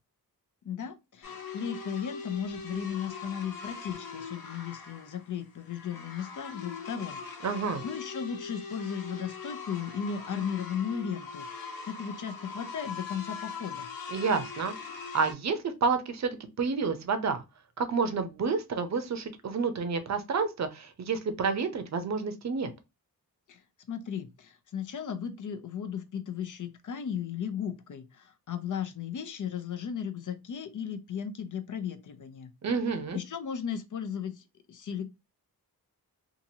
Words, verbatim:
Да, клейкая лента может временно остановить протечки, особенно если заклеить поврежденные места с двух сторон. Ага. Но еще лучше использовать водостойкую или армированную ленту. Этого часто хватает до конца похода. Ясно. А если в палатке все-таки появилась вода, как можно быстро высушить внутреннее пространство, если проветрить возможности нет? Смотри, сначала вытри воду впитывающей тканью или губкой, а влажные вещи разложи на рюкзаке или пенке для проветривания. Угу. Еще можно использовать сили-